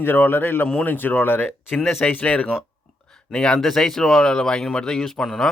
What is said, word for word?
Inch roller இல்லை மூணு inch roller சின்ன சைஸ்லேயே இருக்கும். நீங்கள் அந்த சைஸ் ரோலரில் வாங்கி மட்டும் தான் யூஸ் பண்ணணும்.